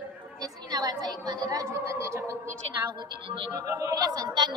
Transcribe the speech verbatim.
जयश्री नावाचा एक वानर होता, त्याच्या पत्नीचे नाव होते अंजनी. तिला संतान